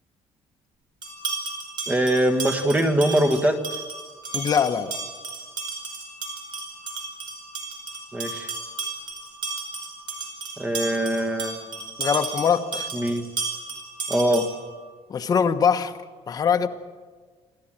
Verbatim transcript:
آه، مشهورين ان هم روبوتات. لا لا لا. ماشي. آه، غرب حمرك. مين؟ اه. مشهورة بالبحر، بحر رجب.